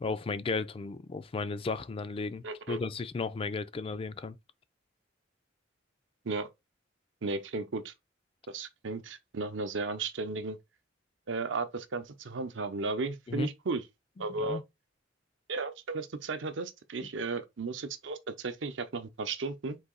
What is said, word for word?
auf mein Geld und auf meine Sachen dann legen, so Mhm. dass ich noch mehr Geld generieren kann. Ja, nee, klingt gut. Das klingt nach einer sehr anständigen äh, Art, das Ganze zu handhaben, Labi. Finde Mhm. ich cool. Ja. Aber ja, schön, dass du Zeit hattest. Ich äh, muss jetzt los tatsächlich. Ich habe noch ein paar Stunden.